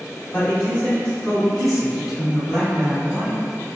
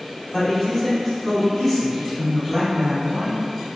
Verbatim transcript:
but it isn't coexistent. It's not like black and white.